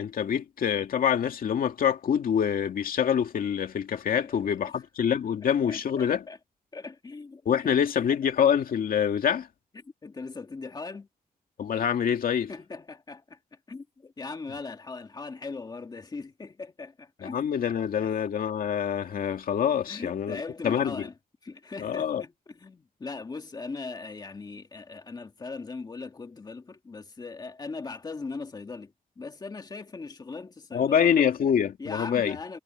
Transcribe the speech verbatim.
انت بقيت طبعا الناس اللي هم بتوع الكود وبيشتغلوا في ال- في الكافيهات وبيبقى حاطط اللاب قدامه والشغل ده، واحنا لسه بندي حقن في البتاع. انت لسه بتدي حقن؟ امال هعمل ايه طيب؟ يا عم مالها الحقن، الحقن حلوه برضه يا سيدي. يا عم ده انا ده انا ده انا آه، خلاص يعني انا تعبت من الحقن. تمرجي. اه. لا بص، انا يعني انا فعلا زي ما بقول لك ويب ديفلوبر، بس انا بعتز ان انا صيدلي، بس انا شايف ان شغلانه ما هو الصيدله باين يا برضه. اخويا، يا ما هو عم باين. انا